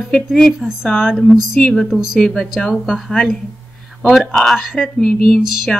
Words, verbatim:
फितने, फसाद, मुसीबतों से बचाव का हाल है और आखिरत में भी इंशाअल्लाह